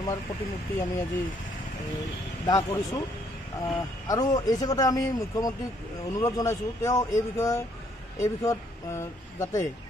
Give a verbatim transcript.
আমাৰ প্ৰতিমূৰ্তি আমি আজি দাহ কৰিছোঁ আৰু এই চেগতে আমি মুখ্যমন্ত্ৰীক অনুৰোধ জনাইছোঁ তেওঁ এই বিষয়ে এই বিষয়ত যাতে